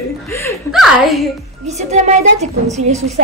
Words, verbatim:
Dai! Visto che hai mai dato i consigli sui